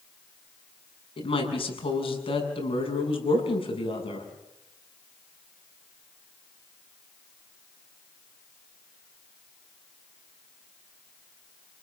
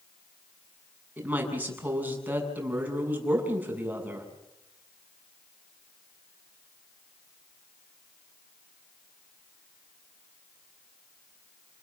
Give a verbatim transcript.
It might be supposed that the murderer was working for the other.